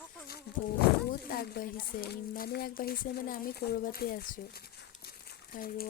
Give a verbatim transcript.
বহুত আগবাঢ়িছে, ইমানেই আগবাঢ়িছে মানে আমি ক'ৰবাতে আছোঁ। আৰু